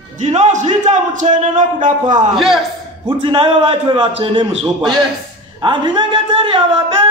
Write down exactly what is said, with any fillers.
Dino zita mutene no kudakwa. Yes. Kuti nayo batwe batene muzokwa. Yes. Andi nyangeteri ababe